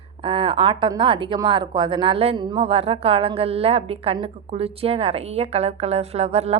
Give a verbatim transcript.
ஆட்டம் தான் அதிகமாக இருக்கும். அதனால் இன்னும் வர்ற காலங்களில் அப்படி கண்ணுக்கு குளிர்ச்சியாக நிறைய கலர் கலர் ஃப்ளவர்லாம்